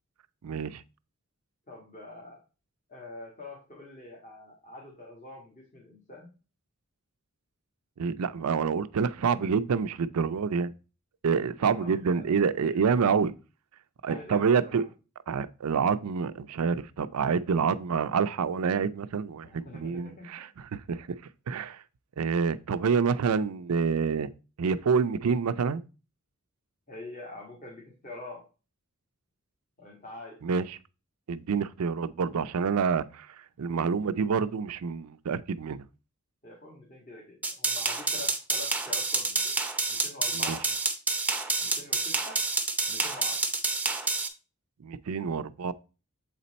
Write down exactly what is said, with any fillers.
ماشي. طب آه، آه، تعرف تقول لي آه، عدد عظام جسم الإنسان؟ إيه، لا ما انا قلت لك صعب جدا مش للدرجه دي يعني. إيه، صعب جدا، ايه ده، إيه، ياما قوي. طب طيب هي بت... العظم مش عارف، طب اعد العظم الحق وانا قاعد مثلا واحد اتنين. إيه، طب هي مثلا إيه، هي فوق ال ميتين مثلا. هي ممكن اديك اختيارات لو انت عايز. ماشي، اديني اختيارات برضو عشان انا المعلومه دي برضو مش متاكد منها. هي فوق ميتين كده كده، هم عندي ثلاث ثلاث اختيارات فوق ميتين: ميتين واربعة، ماشي. ميتين وستة، ميتين وعشرة. ميتين واربعة.